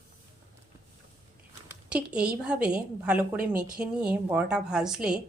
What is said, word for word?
ঠিক এইভাবে ভালো করে মেখে নিয়ে বড়াটা ভাজলে